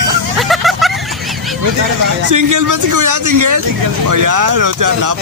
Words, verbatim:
Single ba si Kuya? Single? O yan, o siya,